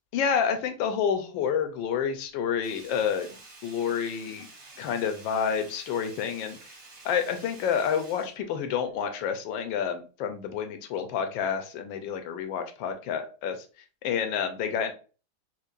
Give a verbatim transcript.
Yeah, I think the whole horror glory story, uh, glory kind of vibe story thing, and I, I think uh, I watch people who don't watch wrestling uh, from the Boy Meets World podcast, and they do like a rewatch podcast, and um, they got